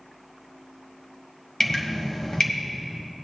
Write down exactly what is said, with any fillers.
(no speech)